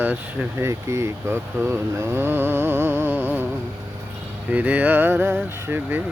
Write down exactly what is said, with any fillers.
আসবে কি কখনো ফিরে আর আসবে